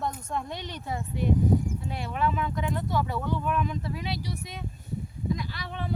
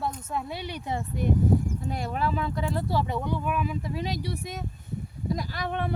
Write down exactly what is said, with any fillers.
બાજુ શાક લઈ લીધા છે અને વળામણ કરેલું હતું આપણે. ઓલું વળામણ તો વિનાઈ ગયું છે અને આ વળામણ